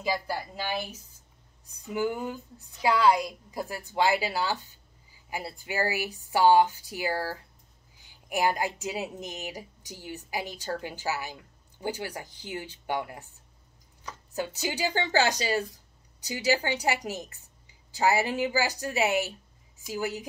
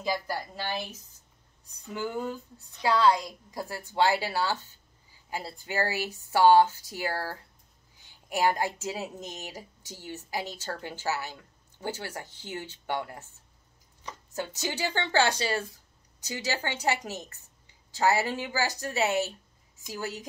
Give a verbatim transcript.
get that nice smooth sky because it's wide enough and it's very soft here. And I didn't need to use any turpentine, which was a huge bonus. So two different brushes, two different techniques. Try out a new brush today. See what you can